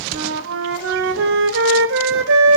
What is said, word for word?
(no speech)